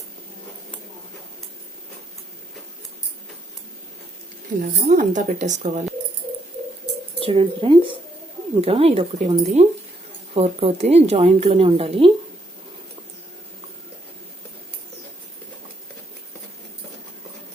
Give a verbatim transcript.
ఇలాగా అంతా పెట్టేసుకోవాలి. చూడండి ఫ్రెండ్స్, ఇంకా ఇదొకటి ఉంది. ఫోర్క్ అయితే జాయింట్లోనే ఉండాలి.